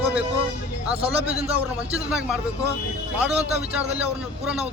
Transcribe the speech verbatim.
ತಗೋಬೇಕು. ಆ ಸೌಲಭ್ಯದಿಂದ ಅವ್ರನ್ನ ವಂಚಿತನಾಗಿ ಮಾಡಬೇಕು. ಮಾಡುವಂಥ ವಿಚಾರದಲ್ಲಿ ಅವ್ರನ್ನ ಪೂರ ನಾವು